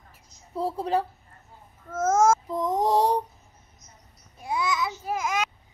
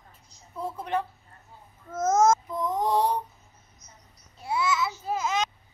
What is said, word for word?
पू को बुलाओ। पू